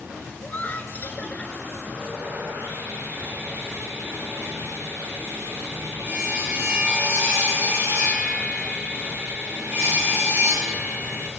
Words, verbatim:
(no speech)